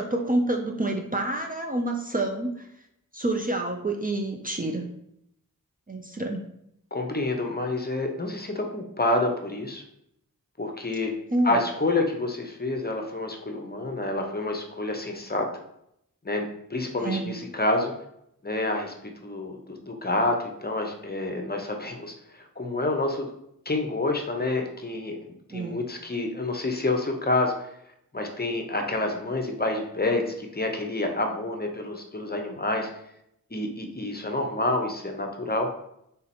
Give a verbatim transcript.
eu estou contando com ele para uma ação, surge algo e tira. É estranho. Compreendo, mas é, não se sinta culpada por isso, porque a É. escolha que você fez, ela foi uma escolha humana, ela foi uma escolha sensata, né? Principalmente É. nesse caso, né, a respeito do, do- do gato. Então, a gen- é, nós sabemos como é o nosso, quem gosta, né? Que tem É. muitos que, eu não sei se é o seu caso, mas tem aquelas mães e pais de pets que tem aquele amor, né, pelos, pelos animais, e, e- e isso é normal, isso é natural.